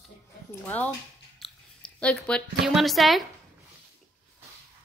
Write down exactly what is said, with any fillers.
Well, Luke, what do you want to say?